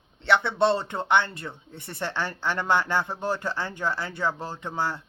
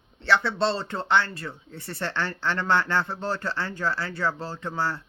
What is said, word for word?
You have to bow to Andrew. You see, say, and, and I'm not have to bow to Andrew, Andrew bow to my